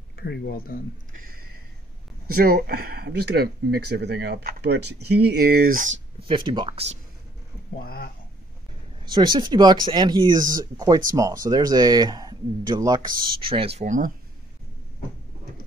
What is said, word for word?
Pretty well done. So I'm just gonna mix everything up, but he is fifty bucks. Wow. So he's fifty bucks and he's quite small. So there's a deluxe transformer.